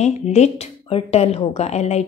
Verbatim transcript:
lit और टल होगा, एल आई